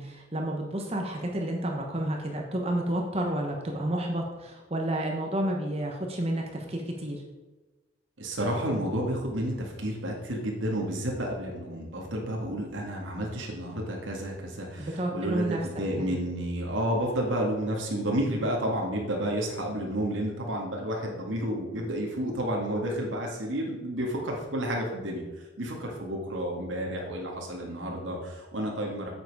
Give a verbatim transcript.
لمّا بتبُص على الحاجات اللي أنت مراكمها كده، بتبقى متوتر والّا بتبقى مُحبَط والّا الموضوع ما بياخدش منّك تفكير كتير؟ الصراحة الموضوع بياخد منّي تفكير بقى كتير جدًا، وبالذات بقى قبل النوم، بافضل بقى باقول أنا ما عملتش النهارده كذا، كذا، بتقعد تلوم والولاد نَفْسك هتتضايق يعني. منّي، آه، بافضل بقى ألوم نفسي، وضميري بقى طبعًا بيبدأ بقى يصحى قبل النوم، لإن طبعًا بقى الواحد ضميره بيبدأ يفوق طبعًا وهو داخل بقى على السرير، بيفكّر في كل حاجة في الدنيا، بيفكّر في بُكرة وامبارح وإيه اللي حصل النهارده، وأنا طيب ما